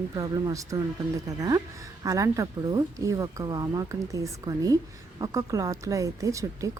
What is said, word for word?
problem వస్తూ ఉంటుంది కదా, అలాంటప్పుడు ఈ ఒక్క వామాకుని తీసుకొని ఒక క్లాత్లో అయితే చుట్టి